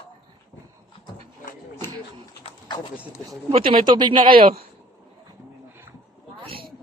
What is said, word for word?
Buti may tubig na kayo.